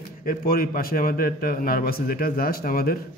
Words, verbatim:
এরপর এই পাশে আমাদের একটা নার্ভ আছে যেটা জাস্ট আমাদের